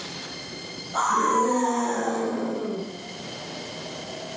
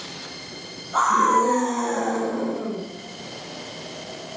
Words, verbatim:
Follow.